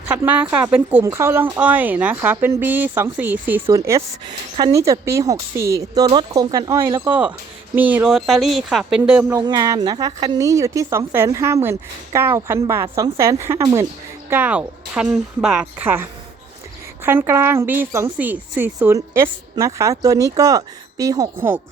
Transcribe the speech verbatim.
ถัดมาค่ะเป็นกลุ่มข้าวล่องอ้อยนะคะเป็น บี สองสี่สี่ศูนย์ เอส คันนี้จดปีหกสี่ตัวรถโครงกันอ้อยแล้วก็มีโรตารี่ค่ะเป็นเดิมโรงงานนะคะคันนี้อยู่ที่ สองแสนห้าหมื่นเก้าพัน บาท สองแสนห้าหมื่นเก้าพัน บาทค่ะคันกลาง บี สองสี่สี่ศูนย์ เอส นะคะตัวนี้ก็ปีหกหก